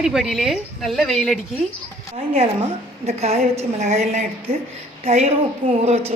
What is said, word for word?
அடிப்படியிலே நல்ல வெயில் அடிக்கி சாயங்காலமாக இந்த காய வச்ச மிளகாயெல்லாம் எடுத்து தயிரும் உப்பும் ஊற வச்சு